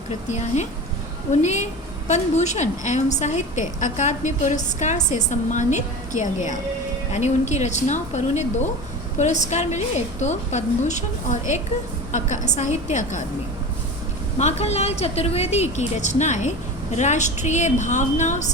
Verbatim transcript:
कृतियाँ हैं। उन्हें पद्म भूषण एवं साहित्य अकादमी पुरस्कार से सम्मानित किया गया, यानी उनकी रचनाओं पर उन्हें दो पुरस्कार मिले, एक तो पद्म भूषण और एक अका, साहित्य अकादमी। माखनलाल चतुर्वेदी की रचनाएं राष्ट्रीय भावनाओं